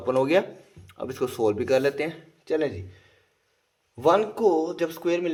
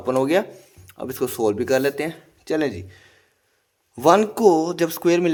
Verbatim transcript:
Open हो गया। अब इसको सोल्व भी कर लेते हैं। चलें जी, वन को जब स्क्वायर में